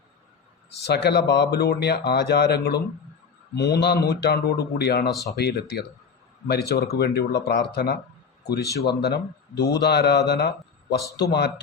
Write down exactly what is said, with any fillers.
സകല ബാബിലോണ്യ ആചാരങ്ങളും മൂന്നാം നൂറ്റാണ്ടോടുകൂടിയാണ് സഭയിലെത്തിയത്. മരിച്ചവർക്ക് വേണ്ടിയുള്ള പ്രാർത്ഥന, കുരിശുവന്ദനം, ദൂതാരാധന, വസ്തുമാറ്റം